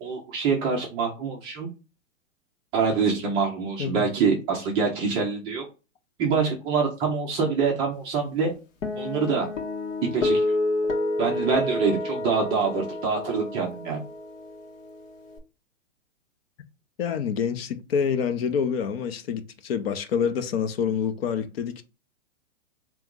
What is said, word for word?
o şeye karşı mahrum oluşum, aradığında mahrum oluşum, evet. Belki aslında gerçek geçerliliği de yok. Bir başka konularda tam olsa bile, tam olsam bile onları da ipe çekiyor. Ben de, ben de öyleydim. Çok daha dağılırdım, dağıtırdım kendimi yani. Yani gençlikte eğlenceli oluyor ama işte gittikçe başkaları da sana sorumluluklar yükledik,